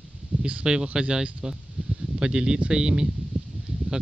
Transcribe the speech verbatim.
из своего хозяйства, поделиться ими, как